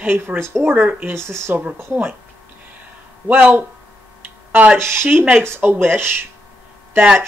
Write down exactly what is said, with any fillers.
pay for his order is the silver coin. Well, uh, she makes a wish that